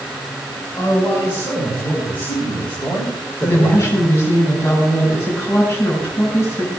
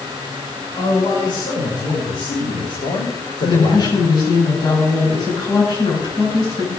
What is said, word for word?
Uh, well, I sometimes wanted to see your story, but the National Museum of Galileo is a collection of twenty-six